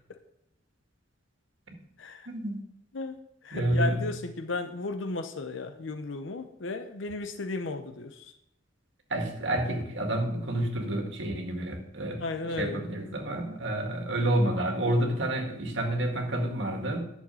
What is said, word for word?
Yani Yani diyorsun ki ben vurdum masaya yumruğumu ve benim istediğim oldu diyorsun. ya işte erkek adam konuşturdu şeyini gibi Aynen e, şey öyle. yapabiliriz ama e, öyle olmadı abi. Orada bir tane işlemleri yapan kadın vardı.